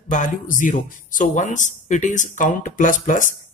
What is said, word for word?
value zero. So once it is count plus plus,